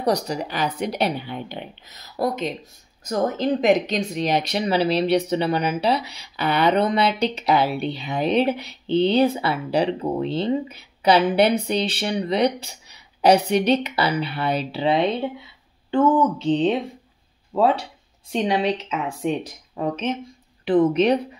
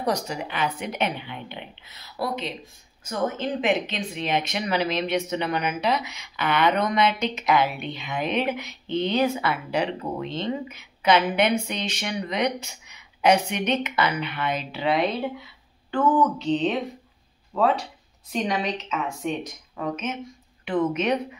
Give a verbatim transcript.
వస్తుంది acid anhydride. Okay, so in Perkins reaction మనం ఏం చేస్తున్నామనంట, aromatic aldehyde is undergoing condensation with acidic anhydride to give what? Cinnamic acid. Okay, to give